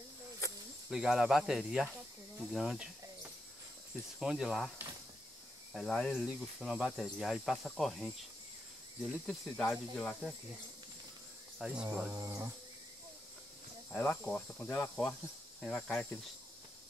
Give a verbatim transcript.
Ligaram a bateria grande. Se esconde lá. Aí lá ele liga o fio na bateria. Aí passa a corrente de eletricidade de lá até aqui. Aí explode. Ah. Aí ela corta. Quando ela corta, ela cai aqueles